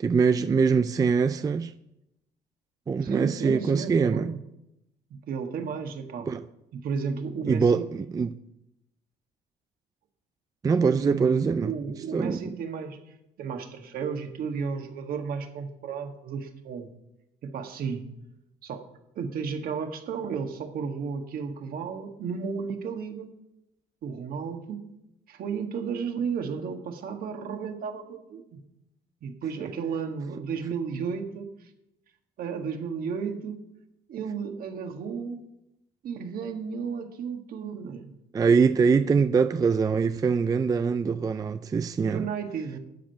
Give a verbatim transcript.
Tipo, mesmo, mesmo sem essas, o Sim, Messi sim, sim. conseguia, mano. Que ele tem mais, epá. Pá, E, por exemplo, o E bo... Messi, Não, podes dizer, podes dizer, não. o, o Isto... Messi tem mais, tem mais troféus e tudo, e é o jogador mais condecorado do futebol. Epá, sim. Só que tens aquela questão, ele só provou aquilo que vale numa única liga. O Ronaldo foi em todas as ligas, onde ele passava, arrebentava com tudo. E depois, aquele ano, dois mil e oito, a dois mil e oito, ele agarrou e ganhou aquilo tudo, mano. Aí, aí tenho que dar-te razão. Aí foi um grande ano do Ronaldo, sim senhor. United.